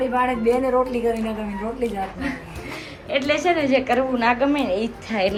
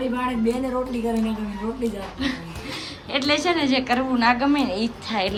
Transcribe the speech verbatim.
બાળક બેને રોટલી કરીને ગમે રોટલી જાત એટલે છે ને જે કરવું ના ગમે ને એ જ થાય.